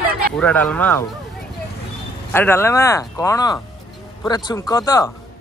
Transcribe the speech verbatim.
पूरा डालमा। अरे डालमा कौन पूरा छुंक तो